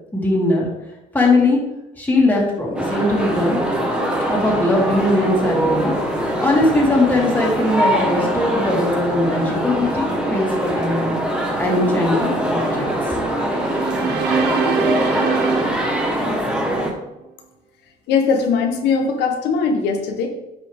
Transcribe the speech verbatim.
dinner. Finally, she left promising to be the of a lovely women ceremony. Honestly, sometimes I feel like I was still the woman and she could be taking place for me and intended objects. Yes, that reminds me of a customer I had yesterday.